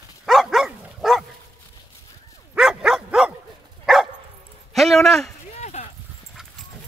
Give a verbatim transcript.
Hey, Luna.